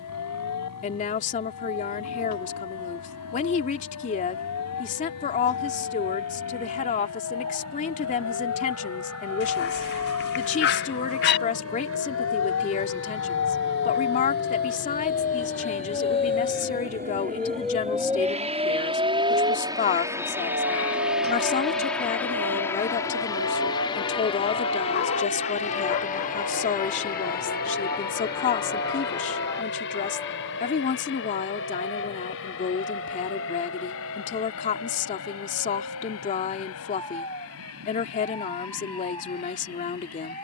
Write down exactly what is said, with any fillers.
And now some of her yarn hair was coming loose. When he reached Kiev, he sent for all his stewards to the head office and explained to them his intentions and wishes. The chief steward expressed great sympathy with Pierre's intentions, but remarked that besides these changes, it would be necessary to go into the general state of affairs, which was far from satisfactory. Marcella took Raggedy Ann right up to the nursery and told all the dolls just what had happened and how sorry she was that she had been so cross and peevish when she dressed them. Every once in a while, Dinah went out and rolled and patted Raggedy until her cotton stuffing was soft and dry and fluffy, and her head and arms and legs were nice and round again.